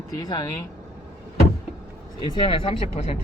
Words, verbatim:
D상이 인생의 삼십 퍼센트